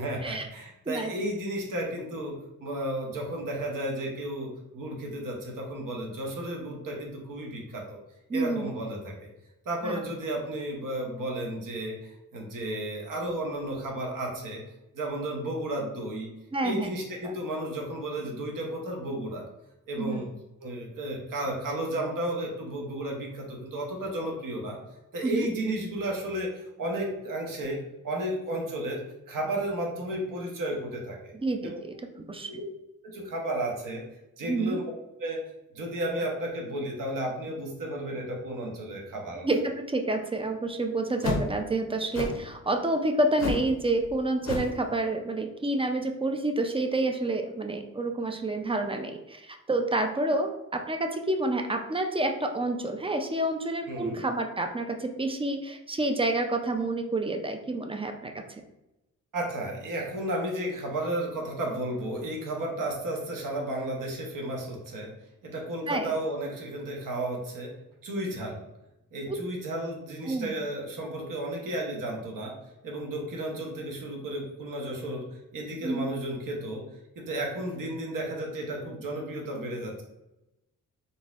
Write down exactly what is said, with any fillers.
হ্যাঁ, হ্যাঁ। তাই বাহ! এই জিনিসটা কিন্তু মা যখন দেখা যায় যে কেউ গুড় খেতে যাচ্ছে তখন বলে, "যশোরের গুড়টা কিন্তু খুবই বিখ্যাত।" হুম, এরকম বলে থাকে। তারপরে আচ্ছা। যদি আপনি বা বলেন যে, যে আরো অন্যান্য খাবার আছে যেমন ধরেন বগুড়ার দই। হ্যাঁ, এই হ্যাঁ। জিনিসটা কিন্তু মানুষ যখন বলে যে দইটা কোথার? বগুড়ার এবং হুম, এ কা কা কালো জামটাও একটু ব বগুড়ায় বিখ্যাত কিন্তু অতটা জনপ্রিয় না। তো হু, হু। এই জিনিসগুলো আসলে অনেকাংশে অনেক অঞ্চলের খাবারের মাধ্যমেই পরিচয় ঘটে থাকে। জি, জি, এবং জি। এটা তো অবশ্যই। কিছু খাবার আছে হুম। যেগুলোর মাধ্যমে যদি আমি আপনাকে বলি তাহলে আপনিও বুঝতে পারবেন এটা কোন অঞ্চলের খাবার। এটা তো ঠিক আছে। অবশ্যই বোঝা যাবে না। যেহেতু আসলে অত অভিজ্ঞতা নেই যে কোন অঞ্চলের খাবার মানে কি নামে যে পরিচিত সেইটাই আসলে মানে ওরকম আসলে ধারণা নেই। তো তারপরেও আপনার কাছে কি মনে হয় আপনার যে একটা অঞ্চল, হ্যাঁ? সেই অঞ্চলের কোন হুম। খাবারটা আপনার কাছে বেশি সেই জায়গার কথা মনে করিয়ে দেয়? কি মনে হয় আপনার কাছে? আচ্ছা, এখন আমি যে খাবারের কথাটা বলবো, এই খাবারটা আস্তে, আস্তে সারা বাংলাদেশে ফেমাস হচ্ছে। এটা তাই? কলকাতাও অনেক সেখান থেকে খাওয়া হচ্ছে। চুই ঝাল। এই হুম, চুই ঝাল জিনিসটা হুম। সম্পর্কে অনেকেই আগে জানতো না এবং দক্ষিণাঞ্চল থেকে শুরু করে খুলনা, যশোর এদিকের হুম, মানুষজন খেত। কিন্তু এখন দিন, দিন দেখা যাচ্ছে এটা খুব জনপ্রিয়তা বেড়ে যাচ্ছে।